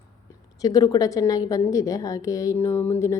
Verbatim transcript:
ಚಿಗುರು ಕೂಡ ಚೆನ್ನಾಗಿ ಬಂದಿದೆ. ಹಾಗೆ ಇನ್ನು ಮುಂದಿನ